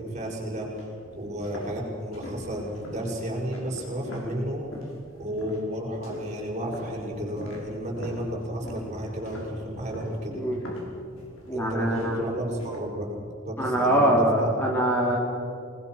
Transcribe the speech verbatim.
فيها أسئلة وحاجات ملخصة الدرس يعني، بس بفهم منه وبروح على يعني بعرف أحل كده. المادة أي مادة بتتأصل معايا كده وبتفرق معايا بعمل كده. مم. أنت يعني بتروح بقى بصحابك بقى بتقعد انا تسأل وتفهم. اه انا